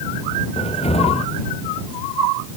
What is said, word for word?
(no speech)